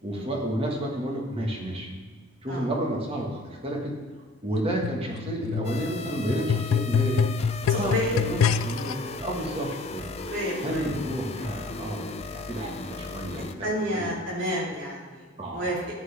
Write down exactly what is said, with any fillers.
وفي وق ونفس الوقت باقول له ماشي، ماشي. شوف آه. النبرة نفسها اختلفت، وده كان شخصية الأولانية مثلًا بينت شخصية اللي هي إيه؟ صعوبية آه بالضبط. أوكي. كانت بتروح آه، كده حديدة شوية. التانية تمام يعني، آه. موافق.